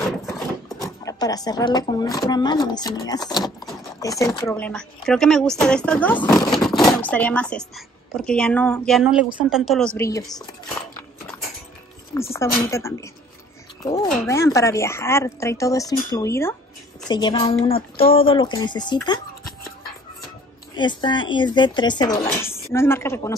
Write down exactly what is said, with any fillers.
Ahora para cerrarla con una pura mano, mis amigas, es el problema. Creo que me gusta de estas dos, me gustaría más esta, porque ya no, ya no le gustan tanto los brillos. Esta está bonita también. Oh, vean, para viajar, trae todo esto incluido. Se lleva uno todo lo que necesita. Esta es de trece dólares. No es marca reconocida.